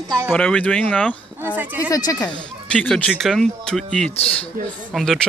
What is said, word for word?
What are we doing now? Pick a chicken. Pick a chicken to eat on the